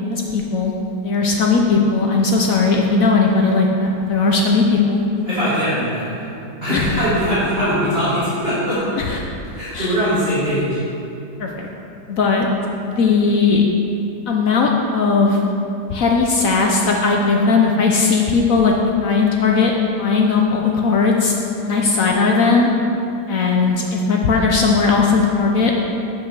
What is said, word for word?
famous people. They are scummy people. I'm so sorry if you know anybody like that. There are scummy people. If I did, I would be talking to you. So we're on the same page. Perfect. But the amount of petty sass that I give them if I see people like buying Target, buying up all the cards, and I side-eye them, and if my partner's somewhere else in Target,